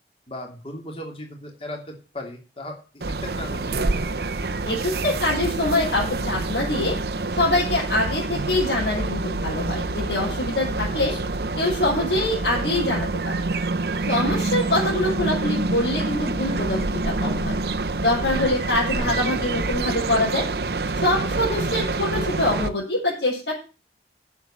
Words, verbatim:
বা ভুল বোঝাবুঝি যাতে এড়াতে পারি তাহা এটাই না। এক্ষেত্রে কাজের সময় কাউকে চাপ না দিয়ে সবাইকে আগে থেকেই জানালে কিন্তু ভালো হয়। এতে অসুবিধা থাকলে কেউ সহজেই আগেই জানাতে পারে। সমস্যার কথাগুলো খোলাখুলি বললে কিন্তু ভুল বোঝাবুঝিটা কম হয়। দরকার হলে কাজ ভাগাভাগি নতুনভাবে করা যায়। সব সদস্যের ছোট ছোট অগ্রগতি বা চেষ্টা